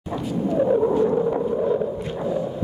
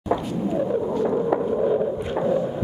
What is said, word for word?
(no speech)